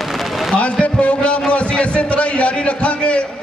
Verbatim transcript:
ਅੱਜ ਦੇ ਪ੍ਰੋਗਰਾਮ ਨੂੰ ਅਸੀਂ ਇਸੇ ਤਰ੍ਹਾਂ ਹੀ ਜਾਰੀ ਰੱਖਾਂਗੇ।